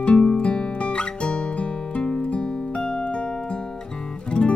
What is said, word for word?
(no speech)